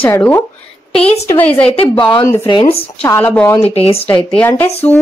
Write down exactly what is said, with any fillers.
Taste wise అయితే బాగుంది friends, చాలా బాగుంది టేస్ట్ అయితే. అంటే సూ